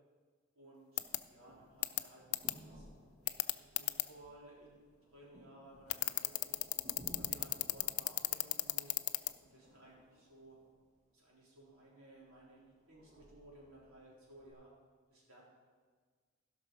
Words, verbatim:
Und ja, dann habe ich halt Fußball drin, ja, über die Antwort nachdenken muss. Das sind eigentlich so, ist eigentlich so meine, meine Lieblingsmethode und dann halt so, ja, das Lernen.